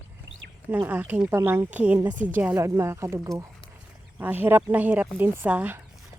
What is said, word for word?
ng aking pamangkin na si Jellord, mga kadugo. Uh, hirap na hirap din sa